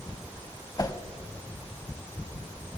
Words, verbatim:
(no speech)